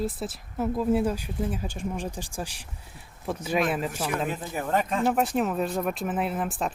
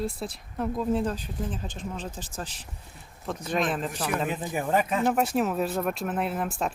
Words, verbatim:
Korzystać, no głównie do oświetlenia, chociaż może też coś podgrzejemy prądem. No właśnie mówię, że zobaczymy, na ile nam starczy.